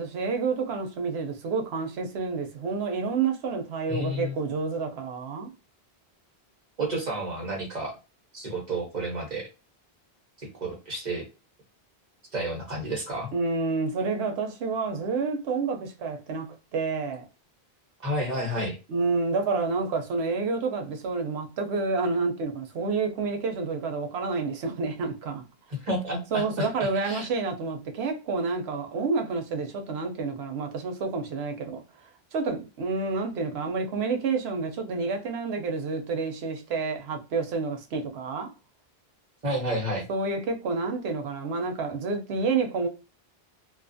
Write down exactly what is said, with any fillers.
私営業とかの人見てるとすごい感心するんです。ほんのいろんな人の対応が結構上手だから。おちょさんは何か仕事をこれまで結構してきたような感じですか？うーん、それが私はずーっと音楽しかやってなくて、はいはいはい。うん、だからなんかその営業とかってそういうの全く、あの、なんていうのかな、そういうコミュニケーション取り方わからないんですよね、なんか。そうそう、だから羨ましいなと思って、結構なんか音楽の人でちょっとなんていうのかな、まあ私もそうかもしれないけど、ちょっと、うん、なんていうのかな、あんまりコミュニケーションがちょっと苦手なんだけど、ずっと練習して発表するのが好きとか、はいはいはい。そういう結構なんていうのかな、まあなんかずっと家にこも